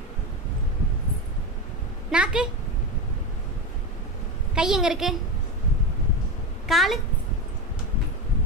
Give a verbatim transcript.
நாக்கு, கை எங்க இருக்கு, காலு,